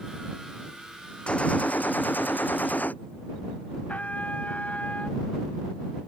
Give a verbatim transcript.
(no speech)